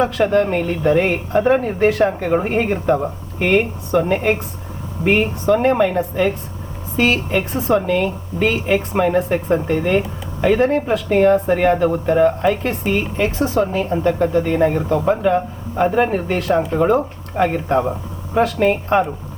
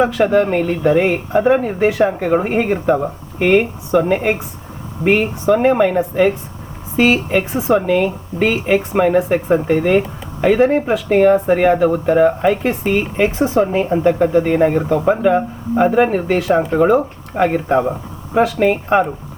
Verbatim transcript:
ಅಕ್ಷದ ಮೇಲಿದ್ದರೆ ಅದರ ನಿರ್ದೇಶಾಂಕಗಳು ಹೇಗಿರ್ತಾವ? ಎ ಸೊನ್ನೆ ಎಕ್ಸ್, ಬಿ ಸೊನ್ನೆ ಮೈನಸ್ ಎಕ್ಸ್, ಸಿ ಎಕ್ಸ್ ಸೊನ್ನೆ, ಡಿ ಎಕ್ಸ್ ಮೈನಸ್ ಎಕ್ಸ್ ಅಂತ ಇದೆ. ಐದನೇ ಪ್ರಶ್ನೆಯ ಸರಿಯಾದ ಉತ್ತರ ಆಯ್ಕೆ ಸಿ ಎಕ್ಸ್ ಸೊನ್ನೆ ಅಂತಕ್ಕಂಥದ್ದು ಏನಾಗಿರ್ತಾವಪ್ಪ ಅಂದ್ರೆ ಅದರ ನಿರ್ದೇಶಾಂಕಗಳು ಆಗಿರ್ತಾವ. ಪ್ರಶ್ನೆ ಆರು,